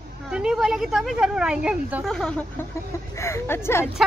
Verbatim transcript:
हाँ। तू नहीं बोलेगी तो भी जरूर आएंगे हम तो। अच्छा अच्छा।